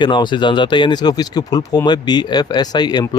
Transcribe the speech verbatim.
के नाम से जाना जाता है, यानी इसका ऑफिस की फुल फॉर्म है B F S I employ